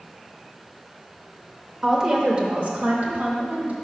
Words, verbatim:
All the other dolls climbed upon the window.